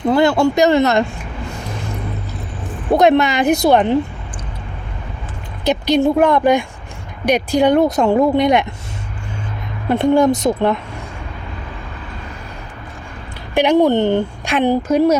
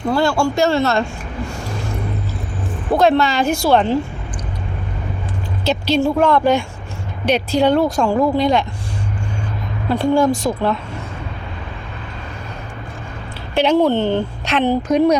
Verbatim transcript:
มันก็ยังอมเปรี้ยวอยู่หน่อยลูกไก่มาที่สวนเก็บกินทุกรอบเลยเด็ดทีละลูกสองลูกนี่แหละมันเพิ่งเริ่มสุกเนาะเป็นองุ่นพันธุ์พื้นเมือง